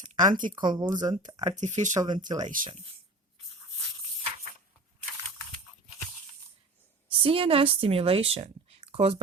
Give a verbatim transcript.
anti-convulsant artificial ventilation. C N S stimulation caused